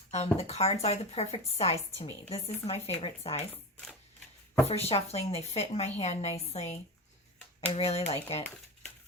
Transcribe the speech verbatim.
Um, the cards are the perfect size to me. This is my favorite size for shuffling. They fit in my hand nicely. I really like it.